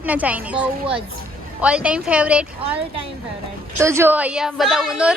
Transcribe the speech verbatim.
ના ચાઇનીઝ બહુ જ all time favourite all time favourite. તો જો અહીંયા બધા ઉનો